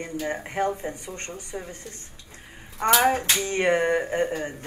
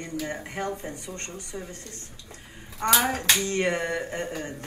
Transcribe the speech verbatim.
in uh, health and social services are the, uh, uh, uh,